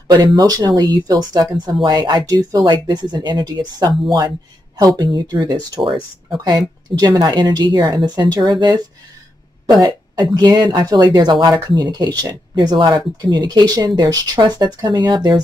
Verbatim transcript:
but emotionally you feel stuck in some way, I do feel like this is an energy of someone helping you through this, Taurus. Okay, Gemini energy here in the center of this. But again, I feel like there's a lot of communication. There's a lot of communication. There's trust that's coming up. There's